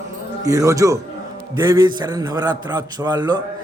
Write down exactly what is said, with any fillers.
ఈరోజు దేవీ శరన్నవరాత్రోత్సవాల్లో